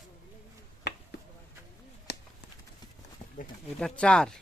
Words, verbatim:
দেখেন এটা চার